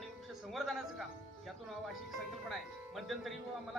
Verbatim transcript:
वृक्ष संवर्धनाचं काम यातून व्हावं अशी संकल्पना आहे. मध्यंतरी मला